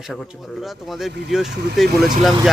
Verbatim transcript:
আশা করছি ভালো লাগবে। তোমাদের ভিডিও শুরুতেই বলেছিলাম যে